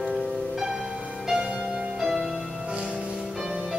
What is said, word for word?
(no speech)